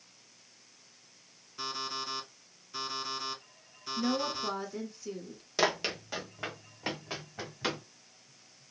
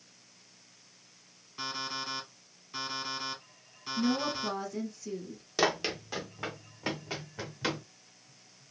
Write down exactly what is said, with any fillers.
No applause ensued.